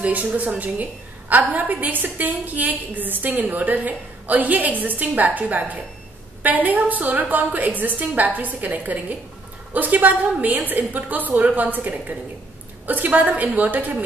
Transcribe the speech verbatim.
Relation को समझेंगे। आप यहाँ पे देख सकते हैं कि ये एक एग्जिस्टिंग इन्वर्टर है और ये एग्जिस्टिंग बैटरी बैंक है। पहले हम सोलर कॉन को एग्जिस्टिंग बैटरी से कनेक्ट करेंगे, उसके बाद हम मेन्स इनपुट को सोलर कॉन से कनेक्ट करेंगे, उसके बाद हम इन्वर्टर के